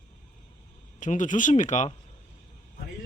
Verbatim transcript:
정도 줬습니까?